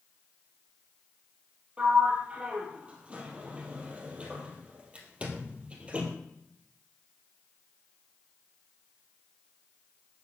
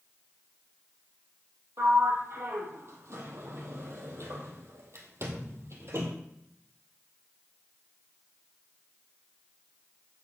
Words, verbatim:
(no speech)